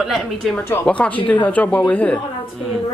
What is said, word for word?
letting me do my job. Why can't she do her job while we're here? You're not allowed to be in the room.